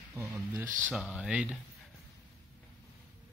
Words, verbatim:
on this side.